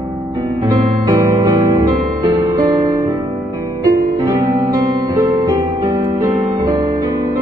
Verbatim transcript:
(no speech)